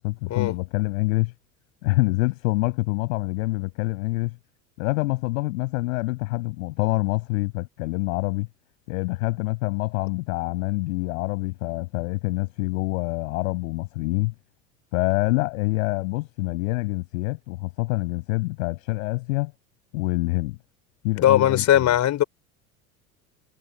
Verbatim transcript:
وصلت الفندق امم بتكلم انجليش. نزلت السوبر ماركت والمطعم اللي جنبي بتكلم انجليش. لغايه ما صدفت مثلا ان انا قابلت حد في مؤتمر مصري فاتكلمنا عربي. آه، دخلت مثلا مطعم بتاع مندي عربي ف- فلقيت الناس فيه جوه عرب ومصريين. فلا هي بص مليانه جنسيات، وخاصه الجنسيات بتاعت شرق اسيا والهند، كتير اه، قوي ما انا قوي قوي. سامع هند